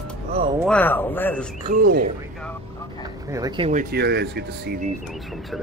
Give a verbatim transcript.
Oh wow, that is cool. Here we go. Okay. Man, I can't wait till you guys get to see these ones from today.